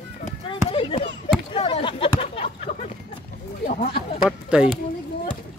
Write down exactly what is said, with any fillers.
Bắt tay